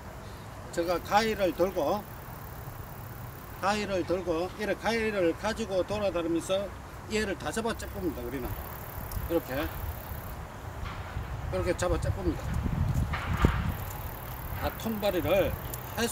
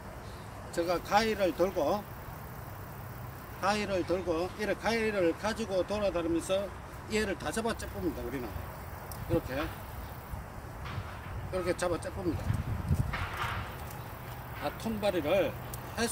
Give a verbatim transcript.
제가 가위를 들고 가위를 들고 이렇게 가위를 가지고 돌아다니면서 얘를 다 잡아 째쁩니다. 우리는 이렇게 이렇게 잡아 째쁩니다. 아, 통바리를